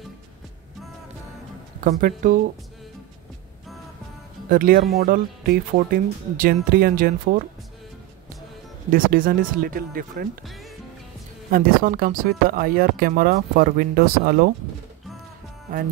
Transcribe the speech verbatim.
Compared to earlier model T fourteen Gen three and Gen four, this design is little different, and this one comes with the I R camera for Windows Hello, and